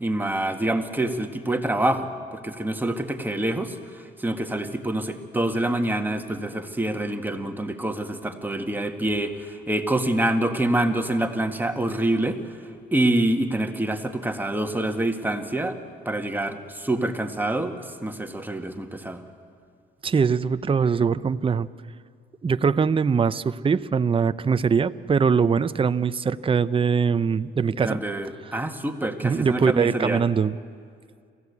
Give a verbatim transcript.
Y más, digamos que es el tipo de trabajo, porque es que no es solo que te quede lejos, sino que sales tipo, no sé, dos de la mañana después de hacer cierre, limpiar un montón de cosas, estar todo el día de pie, eh, cocinando, quemándose en la plancha, horrible, y, y tener que ir hasta tu casa a dos horas de distancia para llegar súper cansado, pues, no sé, es horrible, es muy pesado. Sí, ese tipo de trabajo es súper complejo. Yo creo que donde más sufrí fue en la carnicería, pero lo bueno es que era muy cerca de, mm, de mi casa. Eran de... Ah, súper, ¿qué Ujú, haces en Yo la pude ir carnicería? caminando.